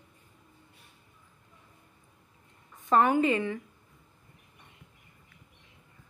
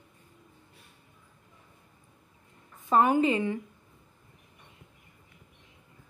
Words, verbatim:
found in